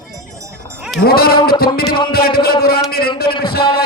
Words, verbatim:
మూడో రౌండ్ తొమ్మిది వందల అడుగుల దూరాన్ని రెండు నిమిషాల